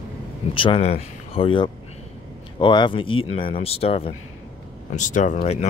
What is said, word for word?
I'm trying to hurry up. Oh, I haven't eaten, man. I'm starving. I'm starving right now.